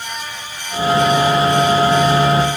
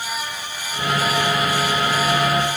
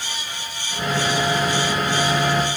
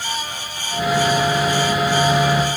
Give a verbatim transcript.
(no speech)